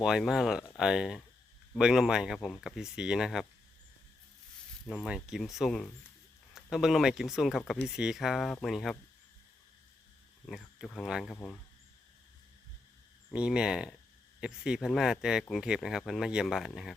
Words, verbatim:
ปล่อยมาไอเบิ้งน้ำใหม่ครับผมกับพี่สีนะครับน้ำใหม่กิมซุ่งแล้วเบิ้งน้ำใหม่กิมซุ่งครับกับพี่สีครับมือนี้ครับนะครับอยู่ข้างหลังครับผมมีแม่เอฟซีเพิ่นมาแต่กรุงเทพนะครับเพิ่นมาเยี่ยมบ้านนะครับ